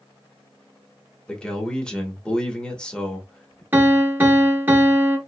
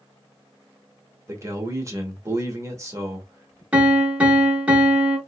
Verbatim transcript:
The Galwegian, believing it so.